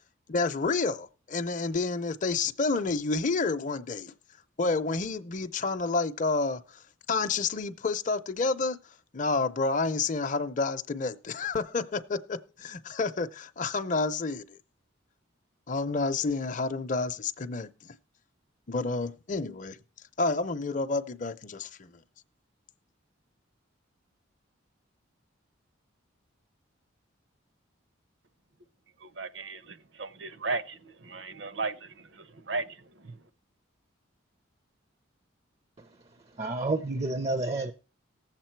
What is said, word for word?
that's real. And and then if they spilling it, you hear it one day. But when he be trying to like uh consciously put stuff together, nah, bro, I ain't seeing how them dots connect. I'm not seeing it. I'm not seeing how them dots is connected. But uh, anyway, all right, I'm gonna mute up. I'll be back in just a few minutes. Go back in here and listen to some of this ratchetness, man. Ain't nothing like listening to some ratchetness. I hope you get another head.